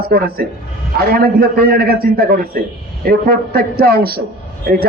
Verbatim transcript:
করেছে, আর অনেকগুলো প্রেরণার চিন্তা করেছে। এই প্রত্যেকটা অংশ এই